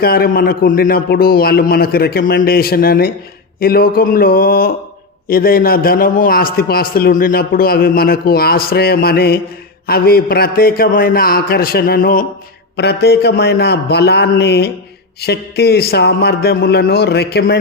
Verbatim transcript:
కార్యం మనకు ఉండినప్పుడు వాళ్ళు మనకు రికమెండేషన్ అని, ఈ లోకంలో ఏదైనా ధనము ఆస్తిపాస్తులు ఉండినప్పుడు అవి మనకు ఆశ్రయం అని, అవి ప్రత్యేకమైన ఆకర్షణను, ప్రత్యేకమైన బలాన్ని, శక్తి సామర్థ్యములను రికమెండ్